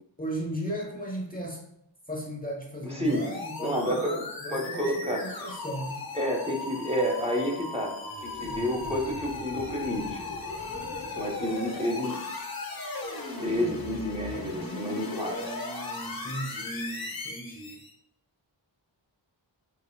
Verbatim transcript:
Hoje em dia, como a gente tem a facilidade de fazer a Sim, imagem, não, pode dá pra, ter pode bastante colocar. informação. É, tem que. É, aí é que tá. Tem que ver o quanto que o Kindle permite. Você vai ter um treze, treze, quinze megas, não é muito mais. Ah, entendi, entendi.